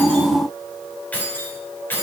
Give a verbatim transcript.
(no speech)